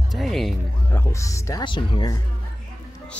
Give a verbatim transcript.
Dang, got a whole stash in here.